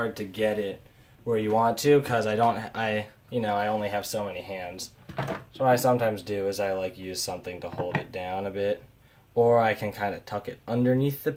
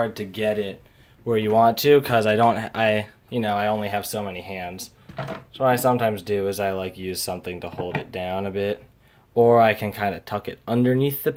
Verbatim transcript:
hard to get it where you want to, because I don't, I, you know, I only have so many hands. So what I sometimes do is I like use something to hold it down a bit, or I can kind of tuck it underneath the